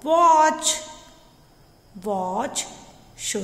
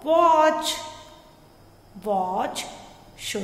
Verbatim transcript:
watch, watch.